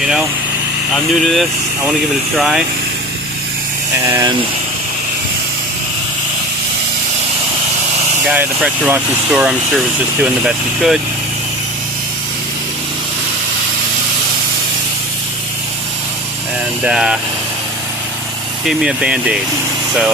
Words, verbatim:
You know, I'm new to this. I want to give it a try. And the guy at the pressure washing store, I'm sure, was just doing the best he could. And uh, gave me a Band-Aid. So